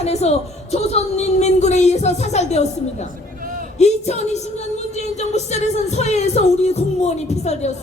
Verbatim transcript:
에서 조선인민군에 의해서 사살되었습니다. 이천이십 년 문재인 정부 시절에선 서해에서 우리 공무원이 피살되었습니다.